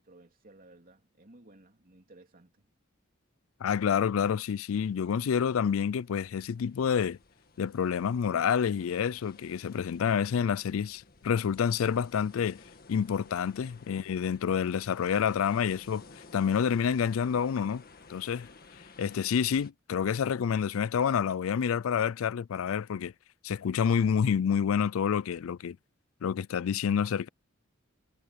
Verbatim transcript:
controversia, la verdad. Es muy buena, muy interesante. Ah, claro, claro, sí, sí. Yo considero también que pues ese tipo de, de problemas morales y eso que, que se presentan a veces en las series resultan ser bastante importantes eh, dentro del desarrollo de la trama y eso también lo termina enganchando a uno, ¿no? Entonces, este sí, sí, creo que esa recomendación está buena. La voy a mirar para ver, Charles, para ver, porque se escucha muy, muy, muy bueno todo lo que, lo que, lo que estás diciendo acerca.